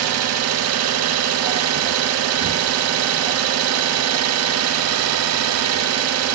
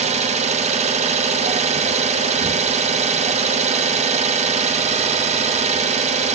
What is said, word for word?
(no speech)